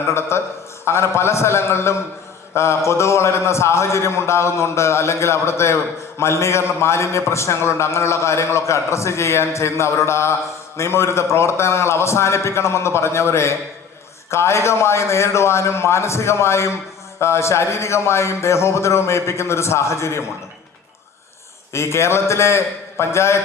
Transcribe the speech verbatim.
രണ്ടിടത്ത് അങ്ങനെ പല സ്ഥലങ്ങളിലും കൊതുക് വളരുന്ന സാഹചര്യം ഉണ്ടാകുന്നുണ്ട്, അല്ലെങ്കിൽ അവിടുത്തെ മലിനീകരണ മാലിന്യ പ്രശ്നങ്ങളുണ്ട്. അങ്ങനെയുള്ള കാര്യങ്ങളൊക്കെ അഡ്രസ്സ് ചെയ്യാൻ ചെയ്യുന്ന അവരുടെ ആ നിയമവിരുദ്ധ പ്രവർത്തനങ്ങൾ അവസാനിപ്പിക്കണമെന്ന് പറഞ്ഞവരെ കായികമായി നേരിടുവാനും മാനസികമായും ശാരീരികമായും ദേഹോപദ്രവം ഏൽപ്പിക്കുന്ന ഒരു സാഹചര്യമുണ്ട്. ഈ കേരളത്തിലെ പഞ്ചായത്ത്